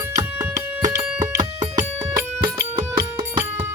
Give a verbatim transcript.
(no speech)